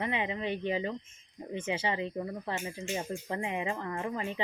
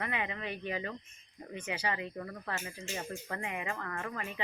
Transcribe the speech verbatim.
നേരം വൈകിയാലും വിശേഷം അറിയിക്കണമെന്ന് പറഞ്ഞിട്ടുണ്ട്. അപ്പോൾ ഇപ്പം നേരം ആറ് മണി